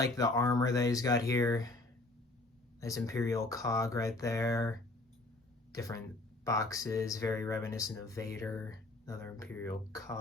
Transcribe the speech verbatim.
like the armor that he's got here. Nice Imperial cog right there. Different boxes, very reminiscent of Vader. Another Imperial cog.